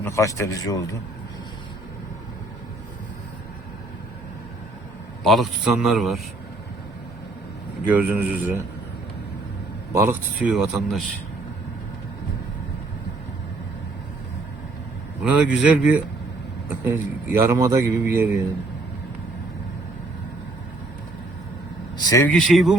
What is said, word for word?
Kaç derece oldu? Balık tutanlar var. Gördüğünüz üzere. Balık tutuyor vatandaş. Burada güzel bir yarımada gibi bir yer yani. Sevgi şeyi bu.